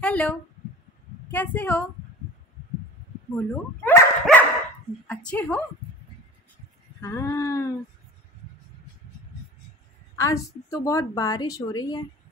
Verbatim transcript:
Hello, कैसे हो? बोलो, अच्छे हो? हाँ, आज तो बहुत बारिश हो रही है।